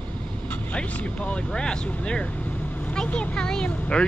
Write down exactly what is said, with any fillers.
I just see a pile of grass over there. I see a pile of...